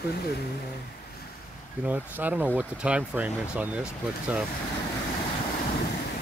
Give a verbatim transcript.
And, uh, you know, it's, I don't know what the time frame is on this, but uh,